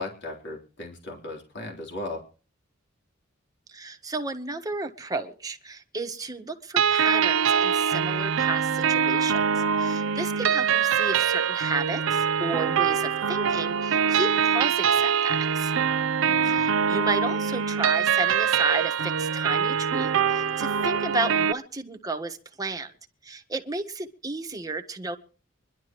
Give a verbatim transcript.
reflect after things don't go as planned as well. So, another approach is to look for patterns in similar past situations. This can help you see if certain habits or ways of thinking keep causing setbacks. You might also try setting aside a fixed time each week to think about what didn't go as planned. It makes it easier to know